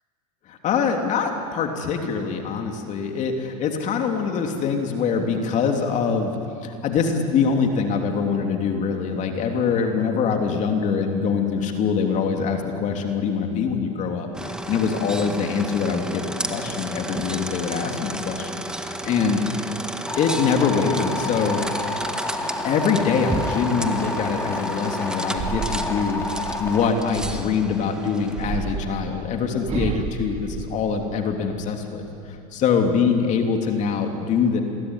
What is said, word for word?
Uh, not particularly, honestly. It it's kinda one of those things where because of uh, this is the only thing I've ever wanted to do really, like, ever whenever I was younger and going through school, they would always ask the question, "What do you wanna be when you grow up?" And it was always the answer that I would give the question every year that they would ask me the question. And it never wavered, so every day I genuinely look at it as a blessing that I get to do what I dreamed about doing as a child. Ever since the age of two, this is all I've ever been obsessed with. So being able to now do th